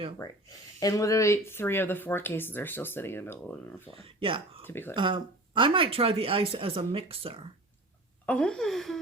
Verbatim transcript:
Right. And literally three of the four cases are still sitting in the middle of the living room floor. Yeah. To be clear. Um, I might try the ice as a mixer. Oh.